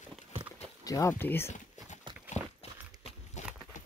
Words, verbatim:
Good job, Deez.